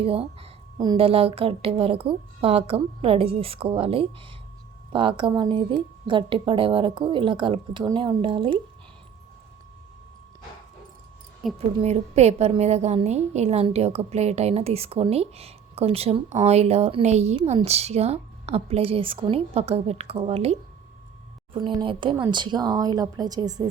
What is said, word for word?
ఇక ఉండలా కట్టే వరకు పాకం రెడీ చేసుకోవాలి. పాకం అనేది గట్టి పడే వరకు ఇలా కలుపుతూనే ఉండాలి. ఇప్పుడు మీరు పేపర్ మీద కానీ ఇలాంటి ఒక ప్లేట్ అయినా తీసుకొని కొంచెం ఆయిల్ నెయ్యి మంచిగా అప్లై చేసుకొని పక్కకు పెట్టుకోవాలి. ఇప్పుడు నేనైతే మంచిగా ఆయిల్ అప్లై చేసి